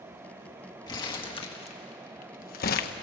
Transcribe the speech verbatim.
(no speech)